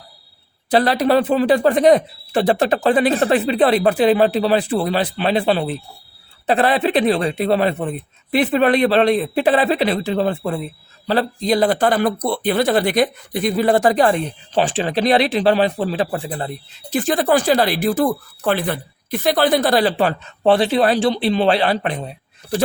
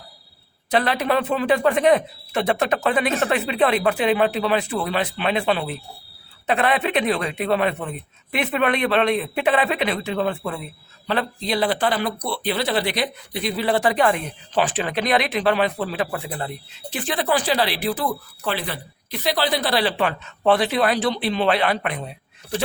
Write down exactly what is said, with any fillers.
चल रहा है टी माइनस फोर मीटर पर सेकेंड, तो जब तक कॉलिजन नहीं की तब तक स्पीड क्या हो रही बढ़ती रही, टी माइनस टू होगी, माइनस माइनस वन होगी। टकराया फिर कितनी हो गई, टी माइनस फोर होगी, फिर स्पीड बढ़ रही है बढ़ रही है, फिर टकराया फिर कितनी होगी, टी माइनस फोर होगी। मतलब ये लगातार हम लोग को एवरेज अगर देखें तो इसकी स्पीड लगातार क्या आ रही है, कांस्टेंट है, कितनी आ रही है, टी माइनस फोर मीटर पर सेकंड आ रही है। किसकी वजह से कांस्टेंट आ रही है, ड्यू टू कॉलिजन। किससे कॉलिजन कर रहा है इलेक्ट्रॉन, पॉजिटिव आयन जो इमोबाइल आयन पड़े हुए हैं।